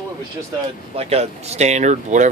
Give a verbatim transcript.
It was just a like a standard whatever.